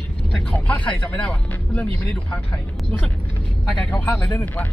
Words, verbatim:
แต่ของภาคไทยจะไม่ได้ว่ะเรื่องนี้ไม่ได้ดูภาคไทยรู้สึกอาการเขาภาคอะไรเรื่องหนึ่งว่า